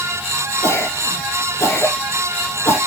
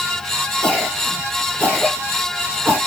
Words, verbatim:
(no speech)